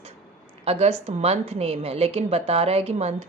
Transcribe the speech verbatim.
अगस्त month name है लेकिन बता रहा है कि मंथ